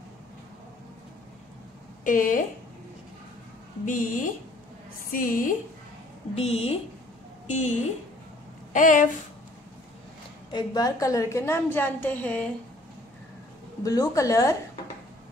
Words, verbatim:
A, B, C, D, E, F। एक बार colour के नाम जानते हैं। Blue colour